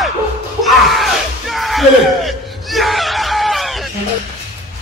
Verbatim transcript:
Yeah! Yeah!